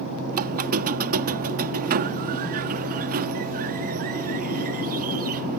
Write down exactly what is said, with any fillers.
(no speech)